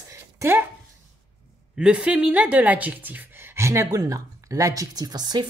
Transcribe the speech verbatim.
تاع لو فيمينا دو l'adjectif. حنا قلنا l'adjectif الصفة